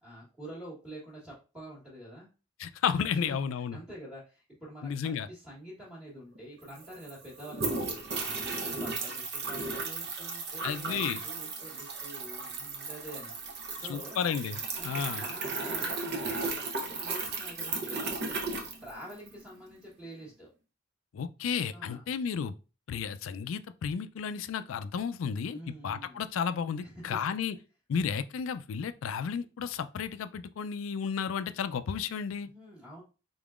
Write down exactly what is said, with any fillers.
ఆ! కూరలో ఉప్పు లేకుండా చప్పగా ఉంటది గదా! అవునండి. అవునవును. అంతే గదా! ఇప్పుడు మనకు నిజంగా. మంచి సంగీతం అనేది ఉంటే ఇప్పుడు అంటారు గదా! పెద్దవాళ్ళు పలుకు పలుకుతుంటే అది. వలకు సొలుకు ఉండదే అని. సో, సూపరండి. ఆ! మనకి ట్రావెలింగ్ అనేది ప్లే లిస్ట్ నా దగ్గర ఉంది గదా! ట్రావెలింగ్‌కి సంబంధించిన ప్లే లిస్ట్. ఓకే. ఆ! అంటే మీరు ప్రియ సంగీత ప్రేమికులనేసి నాకు అర్థమవుతుంది. ఈ హ్మ్. పాట హ్మ్. కూడా చాలా బాగుంది. కానీ మీరు ఏకంగా వెళ్ళే ట్రావెలింగ్ కూడా సెపరేట్‌గా పెట్టుకొని ఉన్నారు అంటే చాలా గొప్ప విషయం అండి. హ్మ్. అవును.